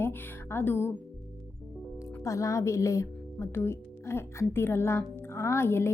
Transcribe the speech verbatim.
ಅದು ಪಲಾವ್ ಎಲೆ ಮತ್ತು ಅಂತಿರಲ್ಲ ಆ ಎಲೆ